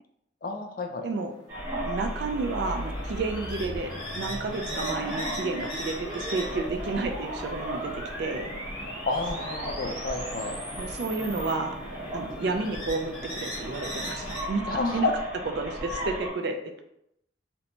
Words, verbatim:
ああ、はいはい。でも、中にはもう期限切れで、何ヶ月か前に期限が切れてて請求できないっていう書類も出てきて、ああ、なるほど。はいはい。もうそういうのは、あの、闇に葬ってくれって言われてました。見た見なかったことにして捨ててくれって。